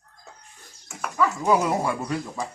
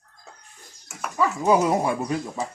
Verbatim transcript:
อ้าวว่าคนของข่อยบุพิษหรอกปะ